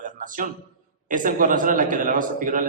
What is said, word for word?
gobernación. Esta gobernación es la que de la base figura